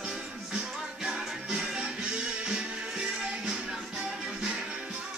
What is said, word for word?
(no speech)